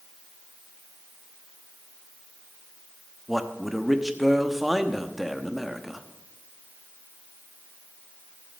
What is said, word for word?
What would a rich girl find out there in America?